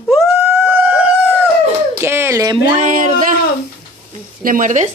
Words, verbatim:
¡Uh! Que le muerda. ¿Le muerdes?